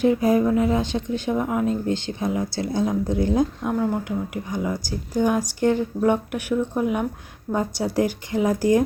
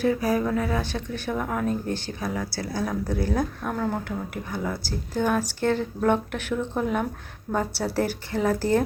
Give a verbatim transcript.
ভাই বোনেরা আশা করি সবাই অনেক বেশি ভালো আছেন। আলহামদুলিল্লাহ আমরা মোটামুটি ভালো আছি। তো আজকের ব্লগটা শুরু করলাম বাচ্চাদের খেলা দিয়ে।